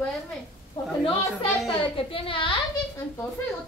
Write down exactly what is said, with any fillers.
duerme. Porque no acepta de que tiene a alguien, entonces